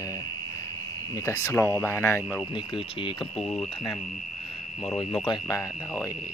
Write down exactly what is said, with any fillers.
มีแต่สโลบาในมารูปนี่คือจีกัมพูทนำมารวยมกไอ้บาโดย